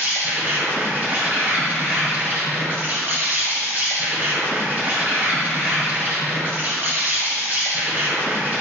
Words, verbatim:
(no speech)